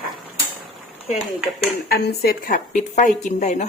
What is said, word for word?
แค่นี้ก็เป็นอันเสร็จค่ะปิดไฟกินได้เนาะ